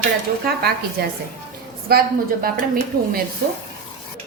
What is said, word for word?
આપણા ચોખા પાકી જશે. સ્વાદ મુજબ આપણે મીઠું ઉમેરશું.